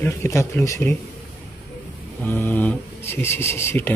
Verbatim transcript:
Kita telusuri sisi-sisi uh, dan